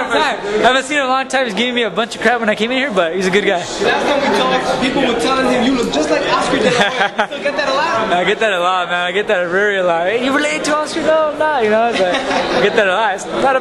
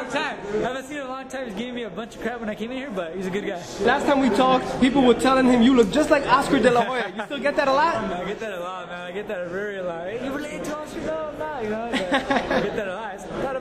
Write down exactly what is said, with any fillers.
Time. I haven't seen him in a long time. He's giving me a bunch of crap when I came in here, but he's a good guy. Last time we talked, people were telling him you look just like Oscar De La Hoya. You still get that a lot? I get that a lot, man. I get that very a lot. Hey, you relate to Oscar? No, I'm not. You know, but I get that a lot. It's not a